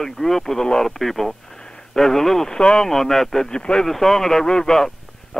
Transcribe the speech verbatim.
and grew up with a lot of people. There's a little song on that. Did you play the song that I wrote about